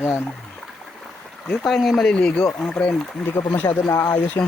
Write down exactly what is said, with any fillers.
Ayan. Dito tayo ngayon maliligo, mga friend. Hindi ko pa masyado naayos yung